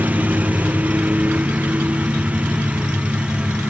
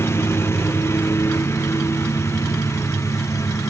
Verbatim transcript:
(no speech)